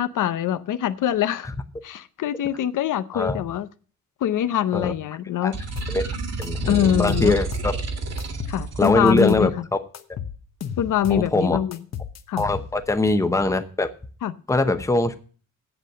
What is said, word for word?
อ้าปากเลยแบบไม่ทันเพื่อนแล้ว คือจริง ๆ ก็อยากคอุย แต่า ว่าคุยไม่ทัน เออ อะไรอย่างเงี้ย แล้ว เออ บางทีอะก็ ค่ะ คเรุาณบไม่ารู้เรืม่ีองนะแบบ ไหมคะ? เขา คุณวา มีแบบนของผมี บ้างไหม? คพ ่ะ พอ พอจะมีอยู่บ้างนะ แบบ ค่ะ ก็ถ้าแบบช่วง